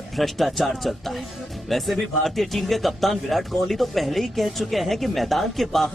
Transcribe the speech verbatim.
भ्रष्टाचार चलता है। वैसे भी भारतीय टीम के कप्तान विराट कोहली तो पहले ही कह चुके हैं कि मैदान के बाहर